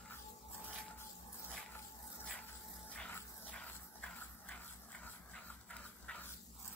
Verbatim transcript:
(no speech)